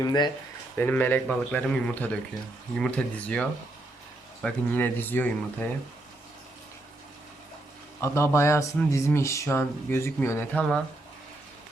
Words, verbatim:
Şimdi benim melek balıklarım yumurta döküyor. Yumurta diziyor. Bakın yine diziyor yumurtayı. Ada bayağısını dizmiş, şu an gözükmüyor net ama